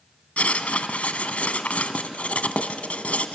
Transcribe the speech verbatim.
(no speech)